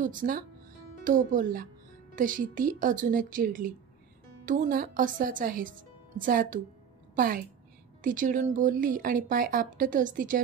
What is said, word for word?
तूच ना, तो बोलला. तशी ती अजूनच चिडली. तू ना असाच आहेस, जा तू. पाय. ती चिडून बोलली आणि पाय आपटतच तिच्या